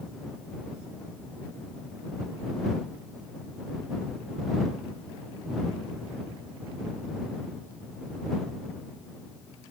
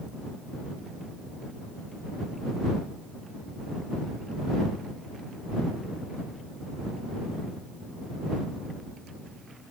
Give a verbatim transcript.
(no speech)